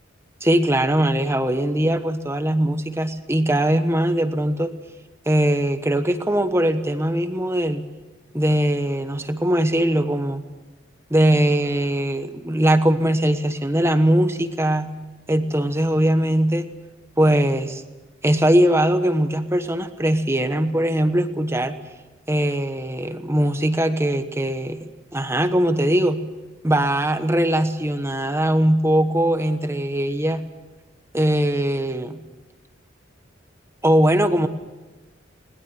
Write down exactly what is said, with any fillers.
Sí, claro, Mareja. Hoy en día, pues todas las músicas y cada vez más de pronto, eh, creo que es como por el tema mismo del, de, no sé cómo decirlo, como de la comercialización de la música. Entonces, obviamente, pues eso ha llevado que muchas personas prefieran, por ejemplo, escuchar eh, música que, que, ajá, como te digo, va relacionada un poco entre ellas, eh, o bueno, como